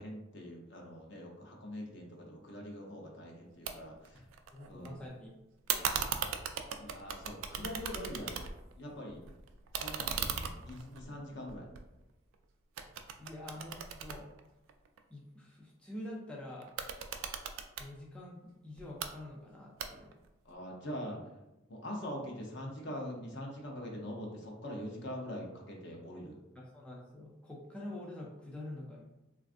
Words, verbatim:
変っていう、あのね、よく箱根駅伝とかでも下りの方が大変っていうから、うん、さんにやっぱりに、さんじかんぐらい。いや、もう普通だったらよじかん以上はかかるのかなっていう。ああ、じゃあもう朝起きてさんじかん、に、さんじかんかけて登って、そこからよじかんぐらいかけて降りる。あ、そうなんですよ。こっから俺ら下るのが